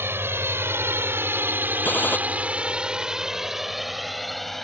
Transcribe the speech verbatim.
(no speech)